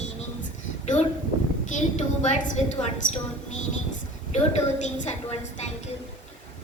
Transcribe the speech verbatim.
meanings. Do kill two birds with one stone. Meanings. Do two things at once. Thank you.